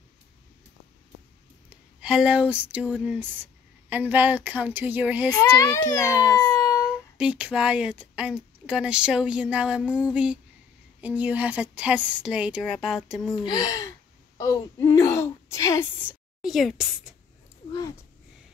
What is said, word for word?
Hello students, and welcome to your history Hello. class. Be quiet, I'm gonna show you now a movie and you have a test later about the movie. Oh no, tests! Here, psst. What?